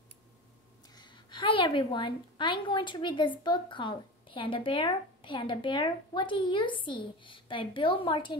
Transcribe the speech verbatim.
Hi everyone, I'm going to read this book called Panda Bear, Panda Bear, What Do You See? By Bill Martin